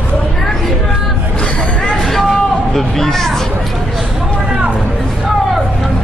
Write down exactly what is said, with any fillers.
The beast.